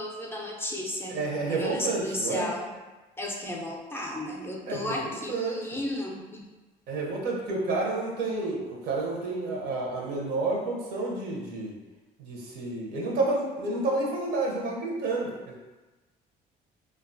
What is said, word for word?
Ouviu da notícia é, do Poder Judicial? É os que revoltados. Eu tô é aqui indo. É revoltante porque o cara não tem, o cara não tem a, a menor condição de, de, de se... Ele não tava, ele não tava nem falando nada, ele tava pintando.